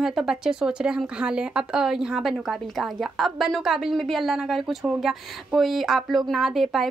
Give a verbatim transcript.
है तो बच्चे सोच रहे हम कहाँ लें। अब यहाँ बनो काबिल का आ गया। अब बनो काबिल में भी अल्लाह ना करे कुछ हो गया, कोई आप लोग ना दे पाए,